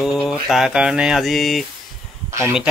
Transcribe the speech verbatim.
তাৰ কাৰণে আজি অমিতা